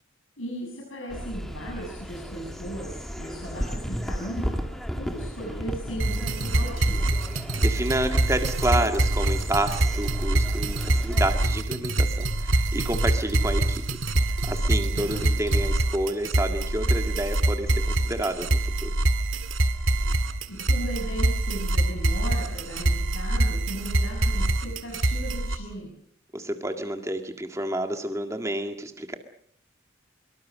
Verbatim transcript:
E se aparecem várias sugestões boas, eu só acho que dá. Como escolher sem usar ótimo? Defina critérios claros, como impacto, custo e facilidade de implementação, e compartilhe com a equipe. Assim, todos entendem a escolha e sabem que outras ideias podem ser consideradas no futuro. E quando a ideia surge demora para dar resultado, tem que lidar com a expectativa do time. Você pode manter a equipe informada sobre o andamento, explicar